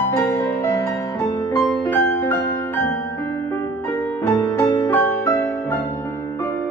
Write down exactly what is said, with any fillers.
(no speech)